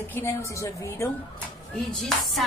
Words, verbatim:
Aqui, né, vocês já viram. E de sal.